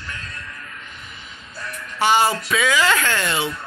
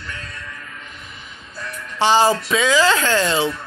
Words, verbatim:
I'll bear help.